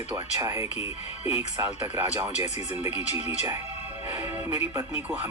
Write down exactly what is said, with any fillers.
तो अच्छा है कि एक साल तक राजाओं जैसी जिंदगी जी ली जाए। मेरी पत्नी को